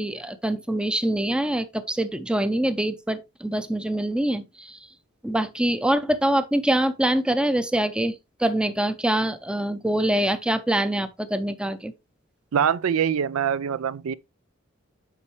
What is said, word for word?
Confirmation नहीं आया है कब से ज्वाइनिंग है डेट, बट बस मुझे मिलनी है। बाकी और बताओ, आपने क्या प्लान करा है वैसे आगे करने का? क्या गोल है या क्या प्लान है आपका करने का आगे? प्लान तो यही है, मैं अभी मतलब